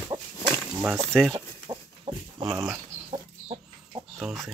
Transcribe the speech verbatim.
va a ser mamá. Entonces